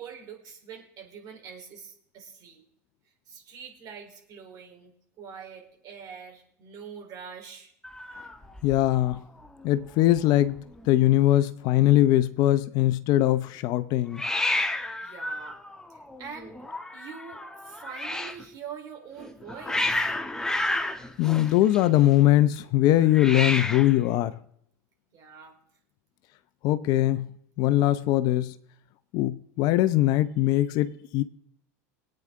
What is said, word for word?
World looks when everyone else is asleep. Street lights glowing, quiet air, no rush. Yeah, it feels like the universe finally whispers instead of shouting. Yeah. And you finally hear your own voice. Mm, those are the moments where you learn who you are. Yeah. Okay, one last for this. Why does night makes it e-